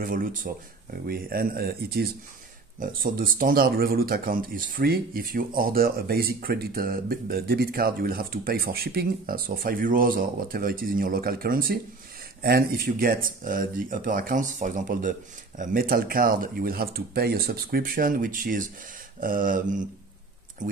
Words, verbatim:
Revolut. So uh, we and uh, it is uh, so the standard Revolut account is free. If you order a basic credit uh, debit card, you will have to pay for shipping, uh, so five euros or whatever it is in your local currency. And if you get uh, the upper accounts, for example, the uh, metal card, you will have to pay a subscription, which is um,